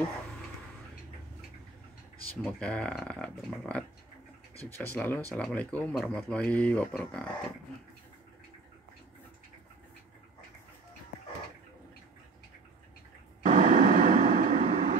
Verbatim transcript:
Semoga bermanfaat. Sukses selalu. Assalamualaikum warahmatullahi wabarakatuh.